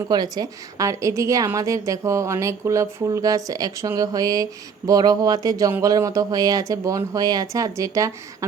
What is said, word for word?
করেছে। আর এদিকে আমাদের দেখো অনেকগুলো ফুল গাছ একসঙ্গে হয়ে বড় হওয়াতে জঙ্গলের মতো হয়ে আছে, বন হয়ে আছে। আর যেটা